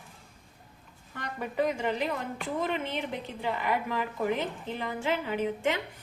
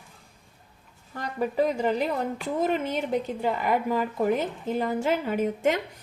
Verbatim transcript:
ಹಾಕ್ಬಿಟ್ಟು ಇದರಲ್ಲಿ ಒಂಚೂರು ನೀರು ಬೇಕಿದ್ರೆ ಆ್ಯಡ್ ಮಾಡ್ಕೊಳ್ಳಿ, ಇಲ್ಲಾಂದರೆ ನಡೆಯುತ್ತೆ.